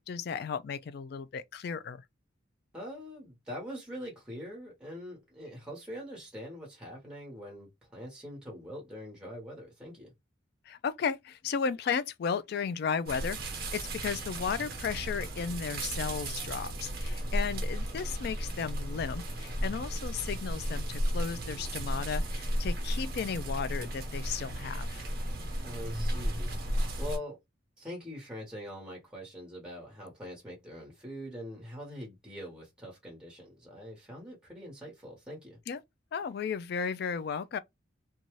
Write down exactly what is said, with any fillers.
Does that help make it a little bit clearer? Uh, that was really clear, and it helps me understand what's happening when plants seem to wilt during dry weather. Thank you. Okay, so when plants wilt during dry weather, it's because the water pressure in their cells drops. And this makes them limp and also signals them to close their stomata to keep any water that they still have. I see. Well, thank you for answering all my questions about how plants make their own food and how they deal with tough conditions. I found it pretty insightful. Thank you. Yeah. Oh, well, you're very, very welcome.